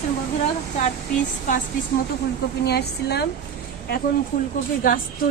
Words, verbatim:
বন্ধুরা চার পিস পাঁচ পিস মতো ফুলকপি নিয়ে আসছিলাম। এখন ফুলকপির গাছ তো